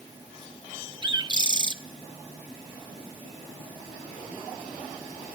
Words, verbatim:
(no speech)